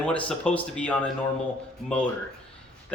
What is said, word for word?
what it's supposed to be on a normal motor.